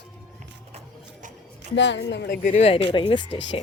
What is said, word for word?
ഇതാണ് നമ്മുടെ Guruvayur railway station.